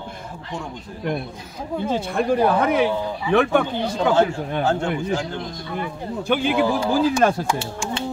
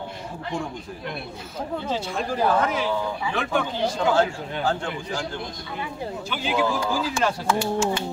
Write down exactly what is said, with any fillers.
하고 걸어보세요. 어. 이제 잘 그려요. 하루에 열 바퀴, 이십 바퀴를. 앉아보세요. 앉아보세요. 저기 이게 뭔 일이 났었어요?